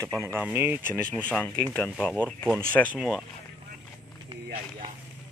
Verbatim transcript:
depan kami jenis musangking dan bawor bonsai semua. Iya, iya.